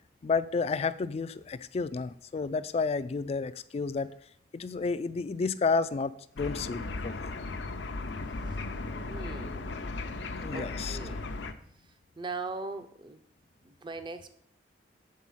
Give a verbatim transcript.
but uh, I have to give excuse now, so that's why I give their excuse that it is uh, the- these cars not don't suit for me. Hmm. Yes. Okay. Now, my next